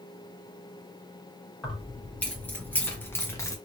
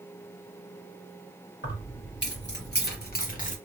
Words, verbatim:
(no speech)